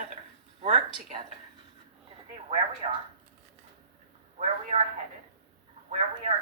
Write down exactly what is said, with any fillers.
together, work together to see where we are, where we are headed, where we are